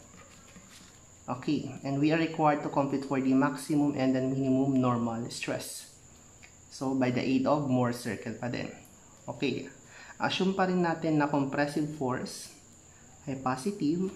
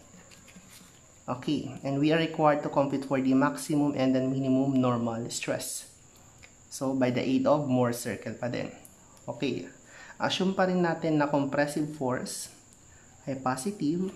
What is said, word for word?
Okay, and we are required to compute for the maximum and the minimum normal stress. So, by the aid of Mohr circle pa din. Okay, assume pa rin natin na compressive force ay positive